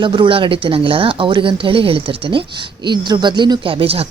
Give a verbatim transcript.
ಕೆಲವೊಬ್ರು ಉಳ್ಳಾಗಡ್ಡಿ ತಿನ್ನಂಗಿಲ್ಲ, ಅವ್ರಿಗಂತ ಹೇಳಿ ಹೇಳ್ತಿರ್ತೀನಿ. ಇದ್ರ ಬದಲಿನೂ ಕ್ಯಾಬೇಜ್ ಹಾಕಿ